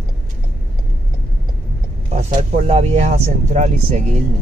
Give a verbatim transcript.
Pasar por la vieja central y seguir